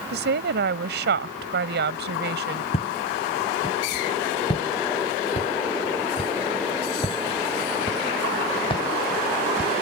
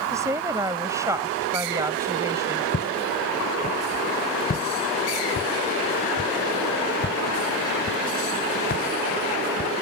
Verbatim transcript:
To say that I was shocked by the observation.